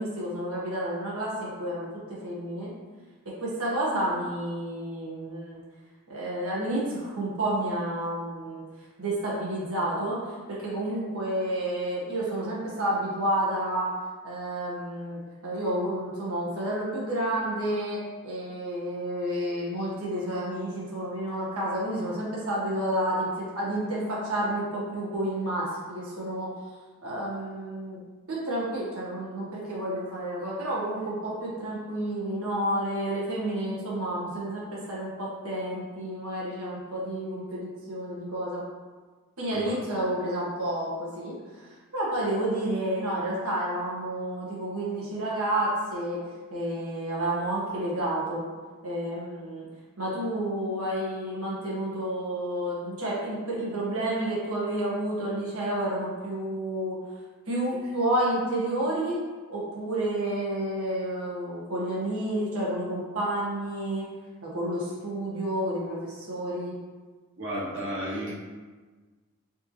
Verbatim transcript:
Queste cose sono capitate in una classe in cui erano tutte femmine e questa cosa mi, mhmm, ehm, all'inizio un po' mi ha, mhmm, destabilizzato perché comunque io sono sempre stata abituata, ehm, ehm, io ho un insomma un fratello più grande e molti dei suoi amici insomma venivano a casa, quindi sono sempre stata abituata ad infe ad interfacciarmi un po' più con i maschi che sono, ehm, più tranquill cioè non non perché voglio fare le co però comunque un po' più tranquilli, no, le le femmine insomma bisogna sempre stare un po' attenti, magari c'è un po' di competizione, di cosa. Quindi all'inizio l'avevo presa un po' così, però poi devo dire no, in realtà eravamo tipo quindici ragazze e avevamo anche legato. Ehm, ma tu hai mantenuto, cioè il i problemi che tu avevi avuto al liceo erano più, più tuoi interiori oppure eh, con gli amici, cioè con i compagni, eh, con lo studio, con i professori? Guarda, in